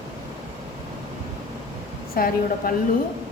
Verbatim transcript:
சாரியோட பல்லு